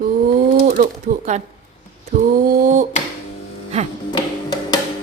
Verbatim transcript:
ถูลูกถูกันถูฮะ